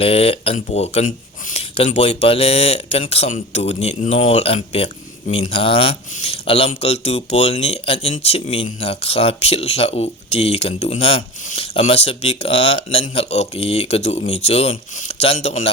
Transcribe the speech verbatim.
le an po kan kan boy pale kan kham tu ni nol an pek min ha alam kal tu pol ni an in chip min na kha phil hla u ti kan du na ama sabik a nan hal ok i ka du mi chu chan dok na